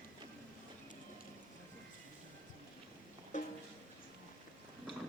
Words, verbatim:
(no speech)